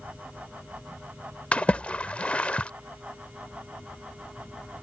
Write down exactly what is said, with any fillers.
(no speech)